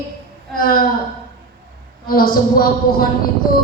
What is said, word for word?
uh, kalau sebuah pohon itu